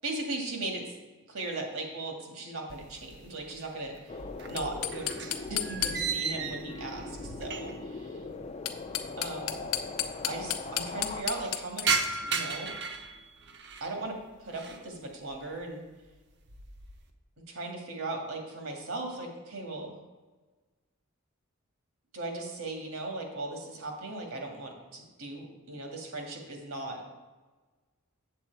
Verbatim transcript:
basically she made it clear that, like, well, it's, she's not going to change. Like, she's not going to not go to see him when he asks. So, um, I just, I'm trying to figure out, like, how much, you know, I don't want to put up with this much longer, and I'm trying to figure out, like, for myself, like, okay, well, do I just say, you know, like, while this is happening, like, I don't want to do, you know, this friendship is not